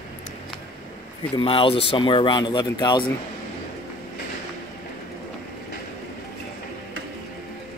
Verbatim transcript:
I think the miles are somewhere around eleven thousand.